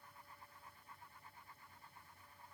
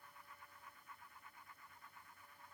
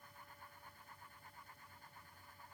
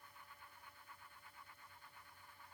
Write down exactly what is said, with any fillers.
(no speech)